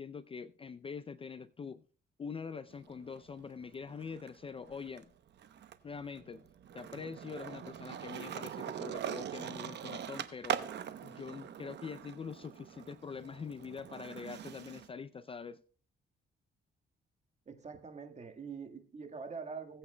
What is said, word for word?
Entiendo que en vez de tener tú una relación con dos hombres, me quieres a mí de tercero. Oye, nuevamente, te aprecio, eres una persona que me parece, pero yo creo que ya tengo los suficientes problemas en mi vida para agregarte también a esa lista, ¿sabes? Exactamente, y, y acabas de hablar algo